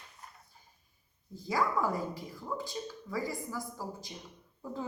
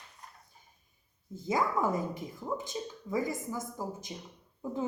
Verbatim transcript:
Я, маленький хлопчик, виліз на стовпчик.